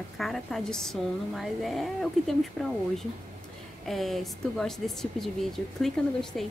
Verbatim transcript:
A cara tá de sono, mas é o que temos pra hoje. É, se tu gosta desse tipo de vídeo, clica no gostei,